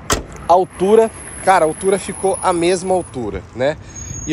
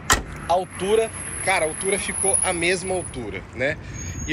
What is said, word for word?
A altura, cara, a altura ficou a mesma altura, né?